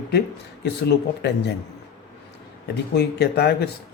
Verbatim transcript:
कि slope of tangent. यदि कोई कहता है कि